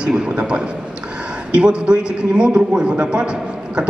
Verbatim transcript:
красивый водопад. И вот в дуэте к нему другой водопад, который